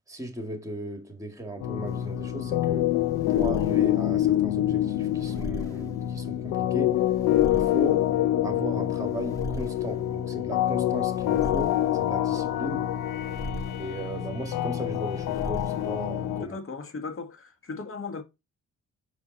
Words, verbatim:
Si je devais te, te décrire un peu ma vision des choses, c'est que pour arriver à certains objectifs qui sont, qui sont compliqués, il faut avoir un travail constant. Donc c'est de la constance qu'il faut, c'est de la discipline. Et euh, bah, moi, c'est comme ça que je vois les choses. Moi, je sais pas. Ok, d'accord, je suis d'accord. Je suis totalement d'accord.